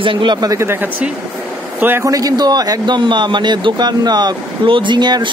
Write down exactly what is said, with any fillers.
ডিজাইনগুলো আপনাদেরকে দেখাচ্ছি। তো এখনই কিন্তু একদম মানে দোকান ক্লোজিং এর